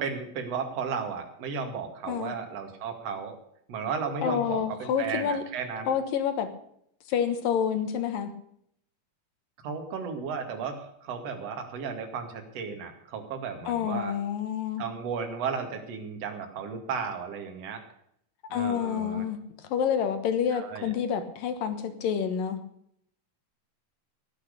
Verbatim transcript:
เป็นเป็นว่าเพราะเราอะไม่ยอมบอกเขคา่ว่าะ เราชอบเขา เหมือนว่าเราไม่อ๋อ ยอมขอเขาเเขป็นากแฟนอคิดว่า ะ ล แค่นั้น เขาก็คิดว่าแบบ friend zone ใช่ไหมคะ? เขาก็รู้อะ แต่ว่าเขาแบบว่าเขาอยากได้ความชัดเจนอะ เขาก็แบบเหมอื๋อนว่ากัอ งวลว่าเราจะจริงจังกับเขาหรือเปล่า อะไรอย่างเงี้ย เออ อ๋อ เขาก็เลยแบบว่าไปเลืใชอกคนที่่ แบบให้ความชัดเจนเนาะ